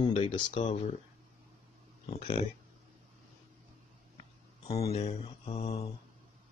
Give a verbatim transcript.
they discovered, okay, on there. Uh,